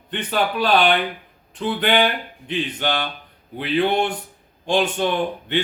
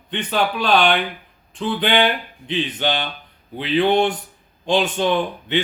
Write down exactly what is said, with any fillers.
the supply to the geyser. We use also this